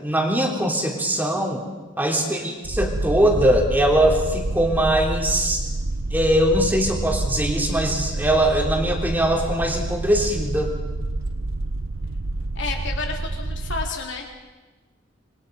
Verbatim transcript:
Na minha concepção, a experiência toda, ela ficou mais, é, eu não sei se eu posso dizer isso, mas ela, na minha opinião, ela ficou mais empobrecida. É, porque agora ficou tudo muito fácil, né?